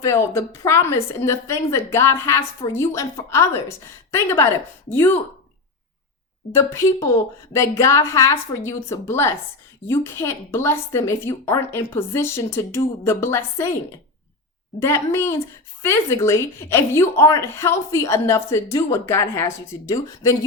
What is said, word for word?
the promise and the things that God has for you and for others. Think about it. You, the people that God has for you to bless, you can't bless them if you aren't in position to do the blessing. That means physically, if you aren't healthy enough to do what God has you to do, then you